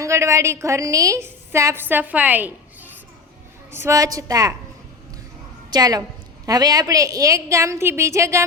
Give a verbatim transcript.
આંગણવાડી ઘરની સાફ સફાઈ, સ્વચ્છતા. ચાલો હવે આપણે એક ગામથી બીજે ગામ